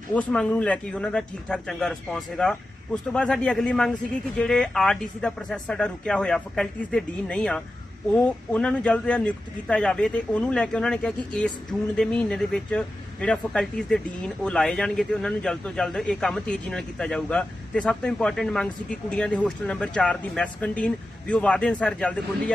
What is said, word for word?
उस मंग नूं लैके उन्हां दा ठीक ठाक चंगा रिस्पॉन्स हैगा। उस तो बाद साडी अगली मंग सीगी कि जिहड़े आरडीसी दा प्रोसैस साडा रुकिया होया, फैकल्टीज़ दे डीन नहीं आ, ਉਹ ਉਹਨਾਂ ਨੂੰ ਜਲਦ ਨਿਯੁਕਤ ਕੀਤਾ ਜਾਵੇ ਤੇ ਉਹਨੂੰ ਲੈ ਕੇ ਉਹਨਾਂ ਨੇ ਕਿਹਾ ਕਿ ਇਸ ਜੂਨ ਦੇ ਮਹੀਨੇ ਦੇ ਵਿੱਚ ਜਿਹੜਾ ਫੈਕਲਟੀਜ਼ ਦੇ ਡੀਨ ਉਹ ਲਾਏ ਜਾਣਗੇ ਤੇ ਉਹਨਾਂ ਨੂੰ ਜਲਦ ਤੋਂ ਜਲਦ ਇਹ ਕੰਮ ਤੇਜ਼ੀ ਨਾਲ ਕੀਤਾ ਜਾਊਗਾ। ਤੇ ਸਭ ਤੋਂ ਇੰਪੋਰਟੈਂਟ ਮੰਗ ਸੀ ਕਿ ਕੁੜੀਆਂ ਦੇ ਹੋਸਟਲ ਨੰਬਰ ਚਾਰ ਦੀ ਮੈਸ ਕੰਟੀਨ ਵੀ ਉਹ ਵਾਅਦੇ ਅਨੁਸਾਰ ਜਲਦ ਖੋਲੀ